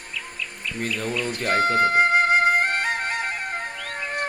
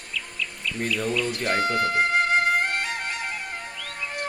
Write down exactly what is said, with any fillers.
मी जवळून ती ऐकत होतो.